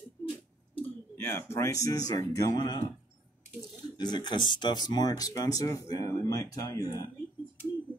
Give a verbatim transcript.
Yeah, prices are going up. Is it because stuff's more expensive? Yeah, they might tell you that.